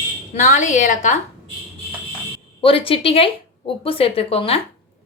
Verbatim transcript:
நாலு ஏலக்காய், ஒரு சிட்டிகை உப்பு சேர்த்துக்கோங்க.